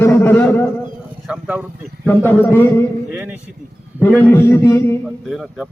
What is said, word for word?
क्षमता वृद्धि क्षमता वृद्धि ध्येय निश्चिती ध्येय निश्चिती